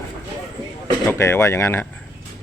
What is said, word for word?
เท่าแก่ว่าอย่างนั้นฮะ